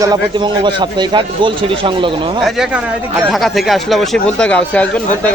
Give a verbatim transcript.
প্রতি মঙ্গলবার সাপ্তাহিক হাট গোলছিড়ি সংলগ্ন। হ্যাঁ, আর ঢাকা থেকে আসলে অবশ্যই ভুলতে গাছে আসবেন। ভুলতে